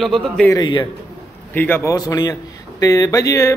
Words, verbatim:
ਦੁੱਧ ਦੇ ਰਹੀ ਹੈ। ਠੀਕ ਆ, ਬਹੁਤ ਸੋਹਣੀ ਹੈ। ਤੇ ਬਾਈ ਜੀ ਇਹ